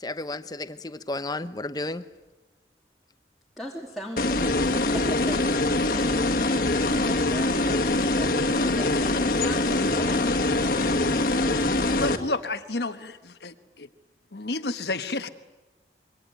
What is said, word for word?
to everyone so they can see what's going on, what I'm doing? Doesn't sound good. Look, look, I, you know, it, it, needless to say, shit